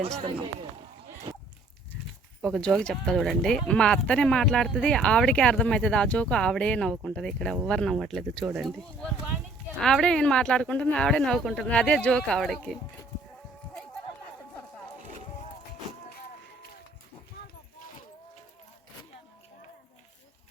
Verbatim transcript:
పెంచుతున్నాం. ఒక జోక్ చెప్తా చూడండి. మా అత్తనే మాట్లాడుతుంది, ఆవిడకే అర్థమవుతుంది. ఆ జోకు ఆవిడే నవ్వుకుంటుంది. ఇక్కడ ఎవరు నవ్వట్లేదు చూడండి. ఆవిడే నేను మాట్లాడుకుంటున్నాను, ఆవిడే నవ్వుకుంటున్నాను. అదే జోక్ ఆవిడకి.